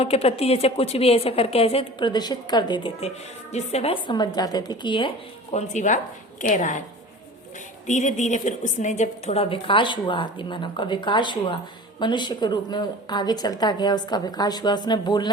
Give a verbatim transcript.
के प्रति जैसे कुछ भी ऐसे करके ऐसे प्रदर्शित कर देते थे, जिससे वह समझ जाते थे कि यह कौन सी बात कह रहा है। धीरे धीरे फिर उसने जब थोड़ा विकास हुआ, आदि मानव का विकास हुआ, मनुष्य के रूप में आगे चलता गया, उसका विकास हुआ, उसने बोलना